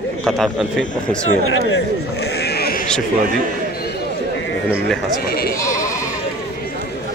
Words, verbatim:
قطعة ب ألفين وخمسمية. شوفوا هذه بنة مليحة تبارك الله.